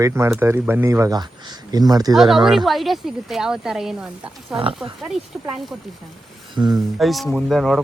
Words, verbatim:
Wait ಮಾಡ್ತಾ ಇರಿ, ಬನ್ನಿ ಇವಾಗ ಏನ್ ಮಾಡ್ತಿದ್ದಾರೆ ಐಡಿಯಾ ಸಿಗುತ್ತೆ ಯಾವ ತರ ಏನು ಅಂತ. ಸೊ ಅದಕ್ಕೋಸ್ಕರ ಇಷ್ಟು ಪ್ಲಾನ್ ಕೊಟ್ಟಿದ್ದಾರೆ. ಹ್ಮ್ ಗೈಸ್ ಮುಂದೆ ನೋಡ